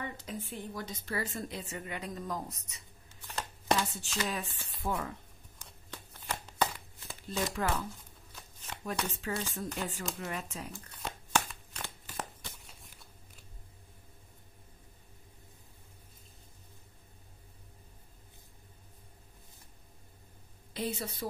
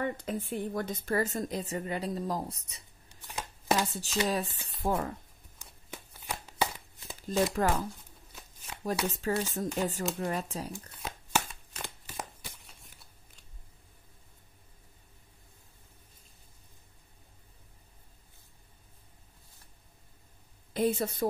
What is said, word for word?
And see what this person is regretting the most. Messages for Libra. What this person is regretting. Ace of Swords.